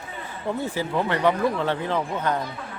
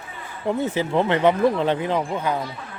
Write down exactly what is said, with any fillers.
ก็มีเส้นผมให้บำรุงอะไรพี่น้องผู้ค้า